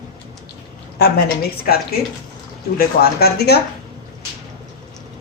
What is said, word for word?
अब मैंने मिक्स करके चूल्हे को ऑन कर दिया।